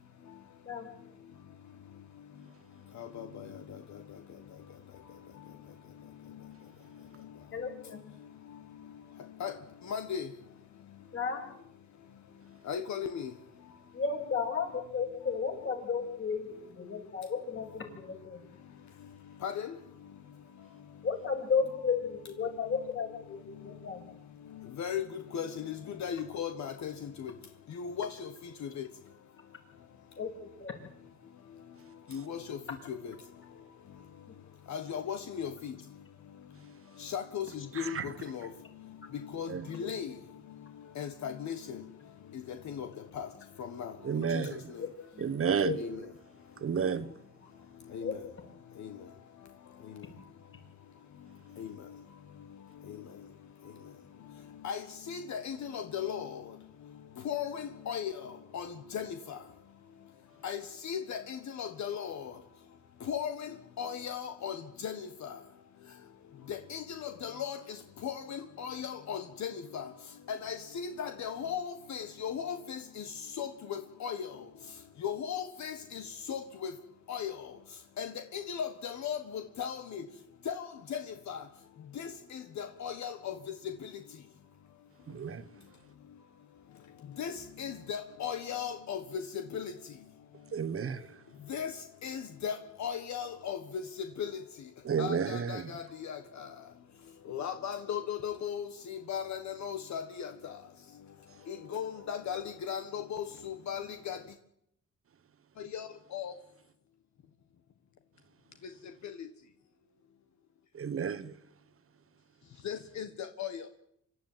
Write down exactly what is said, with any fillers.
Yeah. Hello, sir. I, Monday, Sir? are you calling me? Yes, sir. I have a question. What from those places? Yes, sir. What can I do with the Pardon? What from those places? What can I do with the Very good question. It's good that you called my attention to it. You wash your feet with it. Okay, sir. You wash your feet with it. As you are washing your feet, shackles is being broken off because delay and stagnation is the thing of the past from now. In Amen. Jesus' name. Amen. Amen. Amen. Amen. Amen. Amen. Amen. Amen. Amen. I see the angel of the Lord pouring oil on Jennifer. I see the angel of the Lord pouring oil on Jennifer. The angel of the Lord is pouring oil on Jennifer. And I see that the whole face, your whole face is soaked with oil. Your whole face is soaked with oil. And the angel of the Lord will tell me, tell Jennifer, this is the oil of visibility. Amen. This is the oil of visibility. Amen. This is the oil of visibility. Amen. Labando dodobo si baranano shadiatas. Igonda galigrandobo subali gadi. Oil of visibility. Amen. This is the oil